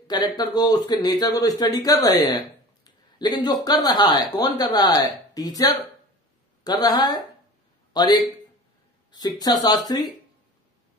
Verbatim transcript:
Character को, उसके nature को तो स्टडी कर रहे हैं, लेकिन जो कर रहा है, कौन कर रहा है? टीचर कर रहा है और एक शिक्षा शास्त्री